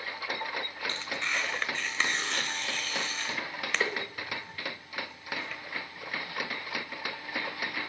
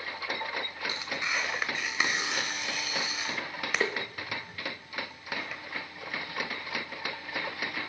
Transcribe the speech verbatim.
(no speech)